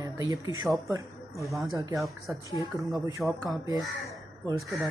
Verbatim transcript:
तैयब की शॉप पर और वहाँ जाके आपके साथ शेयर करूँगा वो शॉप कहाँ पे है और उसके बाद